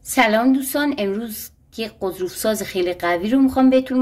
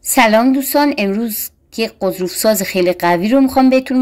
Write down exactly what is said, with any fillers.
سلام دوستان، امروز یک غضروف ساز خیلی قوی رو میخوام بهتون